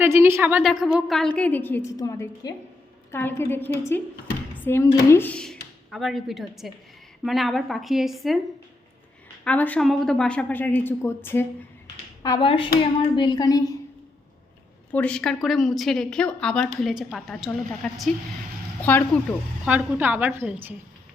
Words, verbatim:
একটা জিনিস আবার দেখাবো, কালকেই দেখিয়েছি তোমাদেরকে, কালকে দেখিয়েছি সেম জিনিস আবার রিপিট হচ্ছে, মানে আবার পাখি এসছে, আবার সম্ভবত বাসা ফাসা কিছু করছে, আবার সে আমার বেলকানি পরিষ্কার করে মুছে রেখেও আবার ফেলেছে পাতা। চলো দেখাচ্ছি, খড়কুটো খড়কুটো আবার ফেলছে।